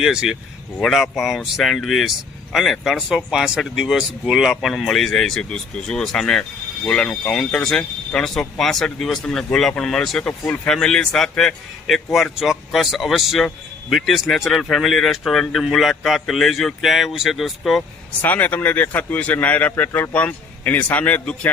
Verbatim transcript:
છીએ વડાપાઉં, સેન્ડવીચ અને ત્રણસો પાસઠ દિવસ ગોલા પણ મળી જાય છે દોસ્તો. જુઓ સામે ગોલાનું કાઉન્ટર છે. ત્રણસો પાસઠ દિવસ તમને ગોલા પણ મળશે. તો ફૂલ ફેમિલી સાથે એકવાર ચોક્કસ અવશ્ય બ્રિટિશ નેચરલ ફેમિલી રેસ્ટોરન્ટની મુલાકાત લેજો. ક્યાં આવ્યું છે દોસ્તો? સામે તમને દેખાતું હોય છે નાયરા પેટ્રોલ પંપ, એની સામે દુખિયા